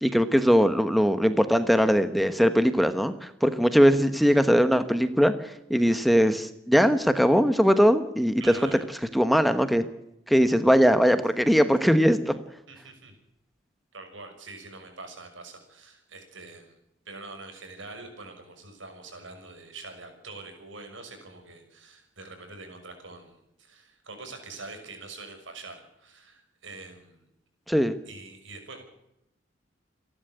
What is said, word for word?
Y creo que es lo, lo, lo- lo importante a la hora de, de hacer películas, ¿no? Porque muchas veces si llegas a ver una película y dices, ya, se acabó, eso fue todo, y, y te das cuenta que, pues, que estuvo mala, ¿no? Que, que dices, vaya, vaya porquería, ¿por qué vi esto? Tal cual, sí, sí, no, me pasa, me pasa. Este, pero no, no, en general, bueno, como nosotros estábamos hablando de ya de actores buenos, es como que de repente te encontrás con, con cosas que sabes que no suelen fallar. Em, Sí, y, y después,